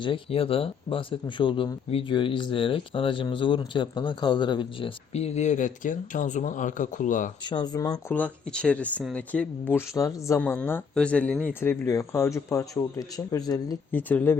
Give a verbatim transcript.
ya da bahsetmiş olduğum videoyu izleyerek aracımızı vuruntu yapmadan kaldırabileceğiz. Bir diğer etken şanzıman arka kulağı. Şanzıman kulak içerisindeki burçlar zamanla özelliğini yitirebiliyor. Kauçuk parça olduğu için özellik yitirilebiliyor.